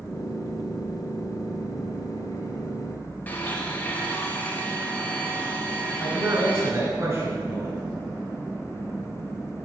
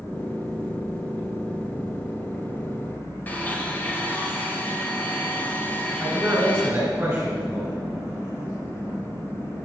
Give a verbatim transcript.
I cannot answer that question, Paul.